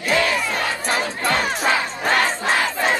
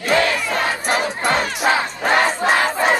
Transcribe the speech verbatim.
Yes, I don't, don't try.